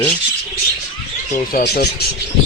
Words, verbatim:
तो सातत